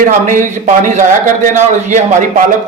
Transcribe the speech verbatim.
फिर हमने पानी ज़ाया कर देना और ये हमारी पालक